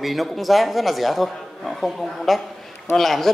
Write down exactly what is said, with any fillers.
Vì nó cũng giá rất là rẻ thôi, nó không không, không đắt, nó làm rất